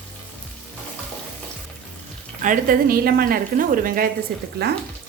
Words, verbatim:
அடுத்தது நீளமாக நறுக்குன ஒரு வெங்காயத்தை சேர்த்துக்கலாம்.